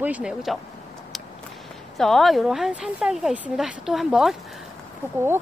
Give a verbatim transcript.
보이시네요, 그죠? 그래서 요런 한 산딸기가 있습니다. 그래서 또 한번 보고